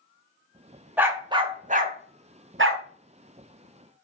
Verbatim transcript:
(no speech)